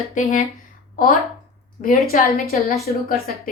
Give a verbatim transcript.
सकते हैं और भेड़ चाल में चलना शुरू कर सकते हैं।